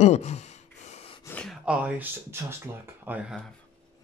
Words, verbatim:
eyes just like I have.